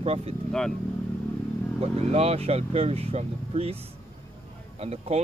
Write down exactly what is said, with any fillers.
profit none, but the law shall perish from the priests and the council